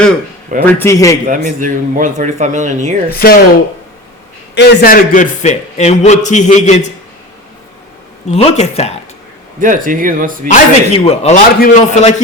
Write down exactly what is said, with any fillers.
well, for T. Higgins. That means they're more than thirty-five million dollars a year. So, is that a good fit? And will T. Higgins look at that? Yeah, T. Higgins wants to be. I paid. think he will. A lot of people don't feel like he